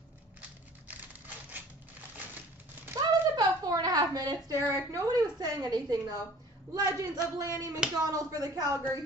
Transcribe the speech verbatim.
That was about four and a half minutes, Derek. Nobody was saying anything, though. Legends of Lanny McDonald for the Calgary